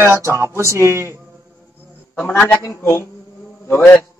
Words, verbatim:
Jangan apa sih? Temenan yakin, Gung? Ya wes.